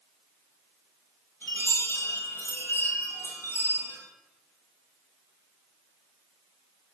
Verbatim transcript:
(no speech)